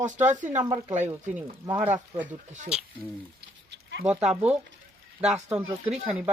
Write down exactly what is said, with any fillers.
অষ্টাশি নম্বর ক্লাইও চিনি মহারাষ্ট্র দুর্কিশু বতাবো রাজতন্ত্র করি খানি